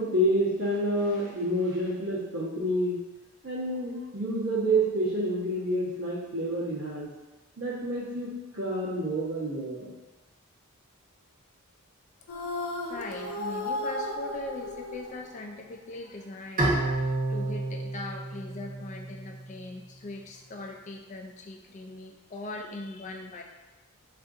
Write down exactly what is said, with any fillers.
taste and uh, emotion plus companies and use of the special ingredients like flavor enhance that makes you come more and more. Right, many fast food uh, recipes are scientifically designed to hit the pleasure point in the brain sweet, salty, crunchy, creamy, all in one bite.